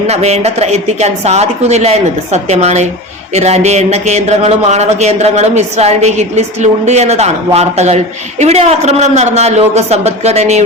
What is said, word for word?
എണ്ണ വേണ്ടത്ര എത്തിക്കാൻ സാധിക്കുന്നില്ല എന്നത് സത്യമാണ്. ഇറാന്റെ എണ്ണ കേന്ദ്രങ്ങളും ആണവ കേന്ദ്രങ്ങളും ഇസ്രായേലിന്റെ ഹിറ്റ് ലിസ്റ്റിൽ ഉണ്ട് എന്നതാണ് വാർത്തകൾ. ഇവിടെ ആക്രമണം നടന്ന ലോക സമ്പദ്ഘടനയുടെ